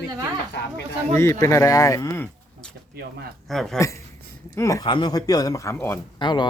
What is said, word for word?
นี่เป็นอะไรไอ้มันจะเปรี้ยวมากครับครับมะขามไม่ค่อยเปรี้ยวนะมะขามอ่อนอ้าวเหรอ